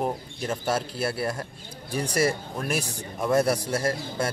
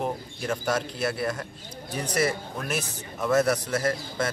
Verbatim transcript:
को गिरफ्तार किया गया है, जिनसे उन्नीस अवैध असलहे